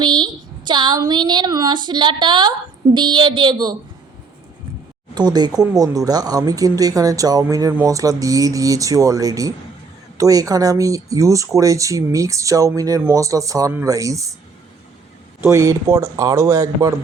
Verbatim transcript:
আমি চাউমিনের মশলাটাও দিয়ে দেব। তো দেখুন বন্ধুরা, আমি কিন্তু এখানে চাউমিনের মশলা দিয়ে দিয়েছি অলরেডি। তো এখানে আমি ইউজ করেছি মিক্স চাউমিনের মশলা সানরাইজ। তো এরপর আরও একবার